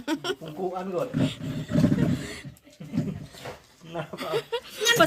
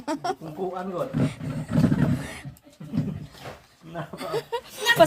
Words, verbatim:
Tungkuan god.